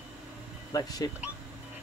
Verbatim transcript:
like shit.